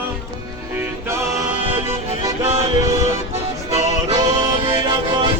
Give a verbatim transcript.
Вітаю, вітаю, здоров'я бажаю.